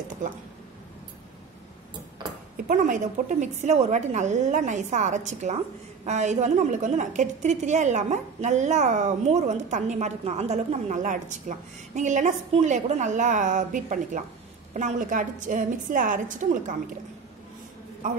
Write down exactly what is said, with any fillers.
எடுத்துக்கலாம். இப்போ நம்ம இதை போட்டு மிக்ஸியில் ஒரு வாட்டி நல்லா நைஸாக அரைச்சிக்கலாம். இது வந்து நம்மளுக்கு வந்து கெட்டி திரி திரியாக இல்லாமல் நல்லா மோர் வந்து தண்ணி மாதிரி இருக்கணும், அந்த அளவுக்கு நம்ம நல்லா அடிச்சுக்கலாம். நீங்கள் இல்லைன்னா ஸ்பூன்லேயே கூட நல்லா பீட் பண்ணிக்கலாம். இப்போ நான் உங்களுக்கு அடிச்சு மிக்ஸியில் அரைச்சிட்டு உங்களுக்கு காமிக்கிறேன்.